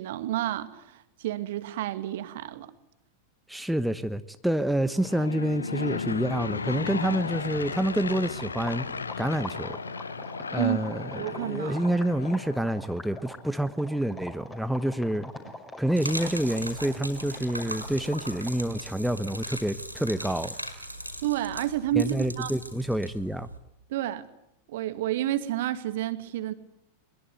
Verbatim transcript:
能啊，简直太厉害了。是的，是的，的呃，新西兰这边其实也是一样的，可能跟他们就是他们更多的喜欢橄榄球，呃，应该是那种英式橄榄球，对，不不穿护具的那种，然后就是可能也是因为这个原因，所以他们就是对身体的运用强调可能会特别特别高。对，而且他们基本上对足球也是一样。对我我因为前段时间踢的